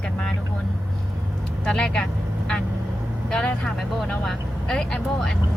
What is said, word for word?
กันมาทุกคนตอนแรกอะอันก็ได้ถามไอโบนะว่าเอ้ยไอโบอัน